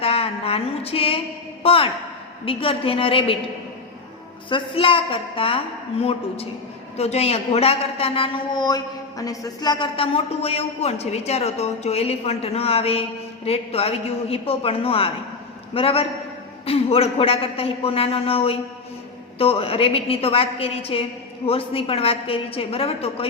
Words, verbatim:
કરતાં નાનું છે, પણ બિગર ધેન અ રેબિટ સસલા કરતાં મોટું છે. તો જો અહીંયા ઘોડા કરતાં નાનું હોય અને સસલા કરતાં મોટું હોય એવું કોણ છે? વિચારો તો. જો એલિફન્ટ ન આવે, રેટ તો આવી ગયું, હિપ્પો પણ ન આવે, બરાબર. ઘોડા કરતાં હિપ્પો નાનો ન હોય. તો રેબિટની તો વાત કરી છે, હોર્સની પણ વાત કરી છે, બરાબર. તો કઈ